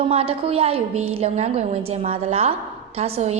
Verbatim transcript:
Loma Takuya Yubi, Longan Winjin Madala, Taso